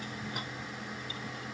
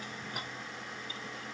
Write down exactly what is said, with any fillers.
(no speech)